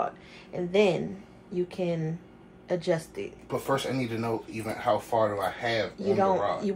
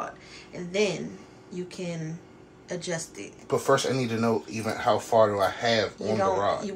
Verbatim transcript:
and then you can adjust it. But first, I need to know even how far do I have you on the rod. You